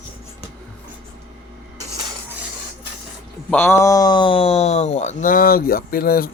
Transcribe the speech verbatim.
Bang, wak na, gi apil na